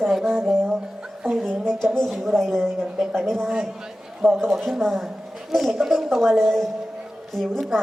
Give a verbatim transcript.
ไกลมากแล้วองค์หญิงเนี่ยจะไม่หิวอะไรเลยเนี่ยเป็นไปไม่ได้บอกกระบอกขึ้นมาไม่เห็นต้องเต้นตัวเลยหิวหรือเปล่า